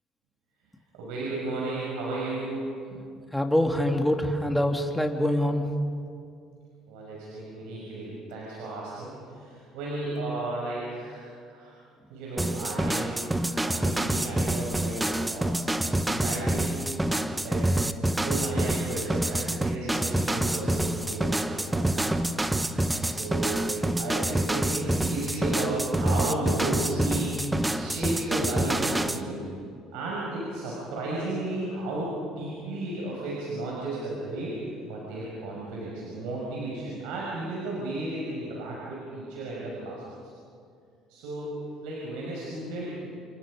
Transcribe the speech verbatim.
A very good morning. How are you? Yeah, bro, I'm good. And how's life going on? Well, it's been very great. Thanks for asking. Well, uh, like, you know, I am kind of like uh, traveling, like, though I am good, but there is something which bothers me more than that. So, I would like to think deeply about how grocery shapes the life of people. And it's surprisingly how deeply it affects not just their weight, but their confidence, motivation, and even the way they interact with teacher and the classmates. So, like when a student